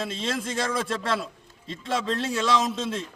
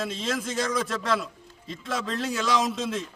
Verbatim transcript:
నేను ఈఎన్సీ గారు కూడా చెప్పాను, ఇట్లా బిల్డింగ్ ఎలా ఉంటుంది,